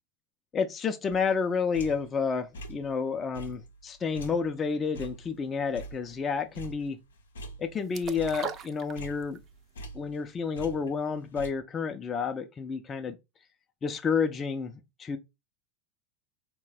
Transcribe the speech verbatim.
It's just a matter really of, uh, you know, um, staying motivated and keeping at it. Because yeah, it can be it can be, uh, you know, when you're when you're feeling overwhelmed by your current job, it can be kinda discouraging to